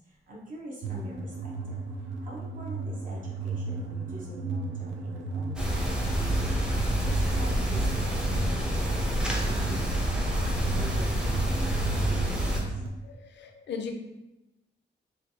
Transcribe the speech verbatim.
I'm curious from your perspective, how important is education in reducing long-term inequality? Edu-